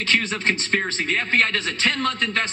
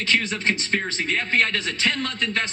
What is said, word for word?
Accused of conspiracy. The F B I does a ten-month investigation.